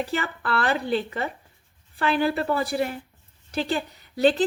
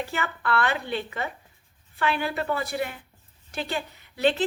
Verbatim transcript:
कि आप आर लेकर फाइनल पे पहुंच रहे हैं, ठीक है। लेकिन